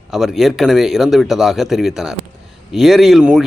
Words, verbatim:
அவர் ஏற்கனவே இறந்துவிட்டதாக தெரிவித்தனர். ஏரியில் மூழ்கி